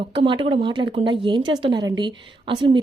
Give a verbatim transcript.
ఒక్క మాట కూడా మాట్లాడకుండా ఏం చేస్తున్నారండి? అసలు మీరు